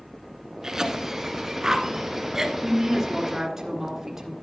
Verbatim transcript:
Okay.